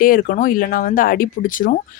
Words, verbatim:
இருக்கணும், இல்லைனா வந்து அடி பிடிச்சிரும்.